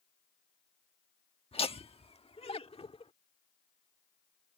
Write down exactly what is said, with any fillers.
(no speech)